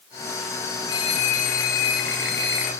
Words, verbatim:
(no speech)